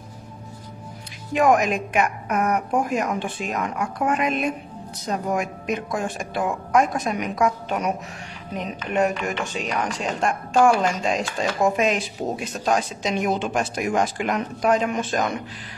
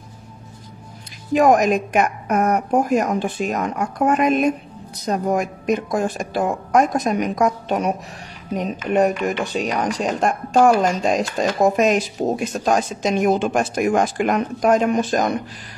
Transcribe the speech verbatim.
Joo, eli äh, pohja on tosiaan akvarelli. Sä voit, Pirkko, jos et ole aikaisemmin kattonut, niin löytyy tosiaan sieltä tallenteista joko Facebookista tai sitten YouTubesta Jyväskylän taidemuseon